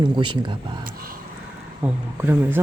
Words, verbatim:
곳인가 봐. 어, 그러면서